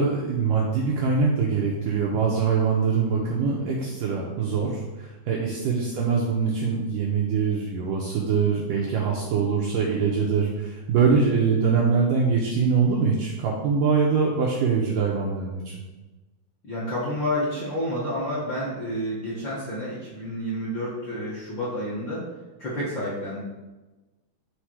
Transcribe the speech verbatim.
Maddi bir kaynak da gerektiriyor. Bazı hayvanların bakımı ekstra zor. E, ister istemez bunun için yemidir, yuvasıdır, belki hasta olursa ilacıdır. Böyle e, dönemlerden geçtiğin oldu mu hiç? Kaplumbağa ya da başka evcil hayvanların için? Ya, kaplumbağa için olmadı ama ben, eee, geçen sene iki bin yirmi dört, eee, şubat ayında köpek sahiplendim.